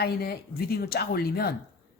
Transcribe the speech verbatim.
라인에 뮤딩을 쫙 올리면